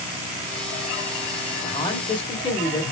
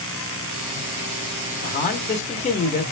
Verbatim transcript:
Alright, just continue to